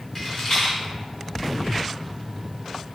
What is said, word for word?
(no speech)